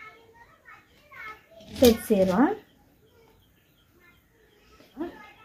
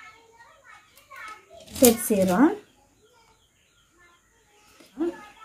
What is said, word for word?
சேர்த்து செய்கிறோம்.